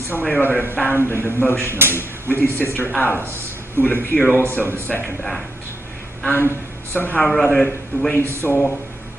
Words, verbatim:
some way or other abandoned emotionally with his sister Alice, who will appear also in the second act. And somehow or other, the way he saw